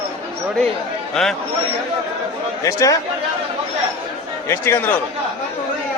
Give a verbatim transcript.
ಜೋಡಿ ಎಷ್ಟು ಎಷ್ಟಿಗೆ ಅಂದ್ರೆ ಅವರು